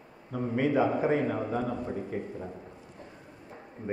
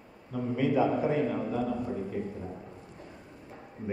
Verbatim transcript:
நம்ம மீது அக்கறையினால்தான் அப்படி கேட்கிறார். இந்த